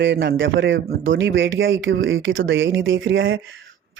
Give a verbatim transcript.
नंद्या पर दोनों बैठ गया, एक की तो दया ही नहीं देख रहा है।